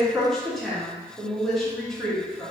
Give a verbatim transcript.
They approached the town, the militia retreated from